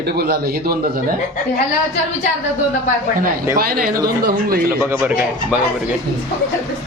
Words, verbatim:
झालं हे दोनदा झालं ह्याला विचारतात दोनदा पाय पडला नाही पाय नाही दोनदा होऊन बघा बरं काय बघा बरं काय